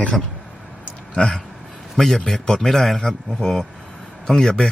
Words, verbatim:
นะครับอ่ะไม่เหยียบเบรกปลดไม่ได้นะครับโอ้โหต้องเหยียบเบรก